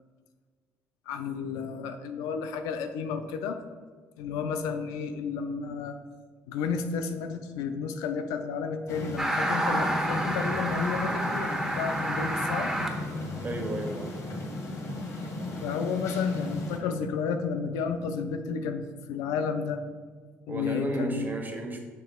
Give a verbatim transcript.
عن ال- اللي هو الحاجة القديمة وكده، اللي هو مثلا إيه لما جوين ستاسي ماتت في النسخة اللي هي بتاعت العالم التاني، لما كانت تقريبا هي بتاعت الجيم الصعب. ايوه ايوه فهو مثلا كان افتكر ذكريات لما جه أنقذ البنت اللي كانت في العالم ده، هو تقريبا مش وكان مش مش